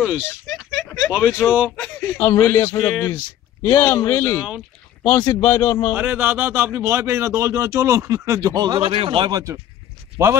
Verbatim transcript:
पवित्रो, I'm really afraid of these. Yeah, I'm really. Once it bite on my. अरे दादा तो अपनी भय पे ना दौड़ जो चलो, जो दौड़ देंगे भय बच्चों, भय